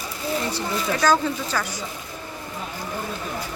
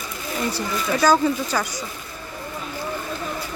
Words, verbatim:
এটাও কিন্তু চারশো।